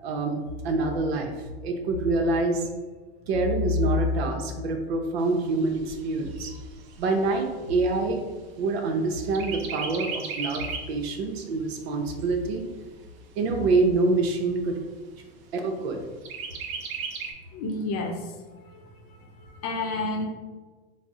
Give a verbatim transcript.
um, another life. It could realize caring is not a task but a profound human experience. By night, A I would understand the power of love, patience, and responsibility in a way no machine could ever could. Yes. And